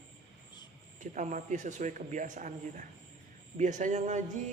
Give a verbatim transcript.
kita mati sesuai kebiasaan kita. Biasanya ngaji